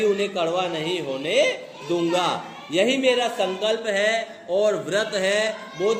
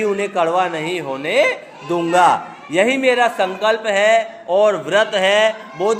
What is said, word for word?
उन्हें कड़वा नहीं होने दूंगा। यही मेरा संकल्प है और व्रत है।